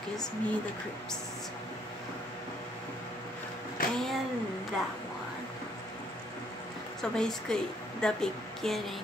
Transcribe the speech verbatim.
Gives me the creeps. And that one. So basically the beginning